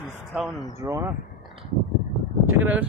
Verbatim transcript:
She's telling him drone. Check it out.